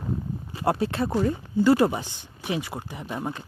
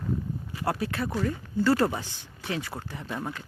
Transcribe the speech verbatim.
অপেক্ষা করে দুটো বাস চেঞ্জ করতে হবে আমাকে।